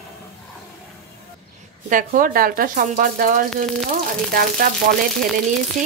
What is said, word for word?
দেখো ডালটা সম্বার দেওয়ার জন্য আমি ডালটা বলে ঢেলে নিয়েছি।